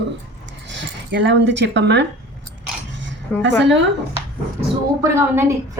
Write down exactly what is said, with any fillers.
ఎలా ఉంది చెప్పమ్మా. అసలు సూపర్గా ఉందండి.